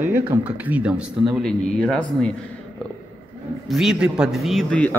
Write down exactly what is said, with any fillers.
Человеком как видом становления и разные виды, подвиды.